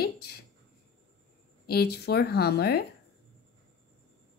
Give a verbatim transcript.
H for hammer,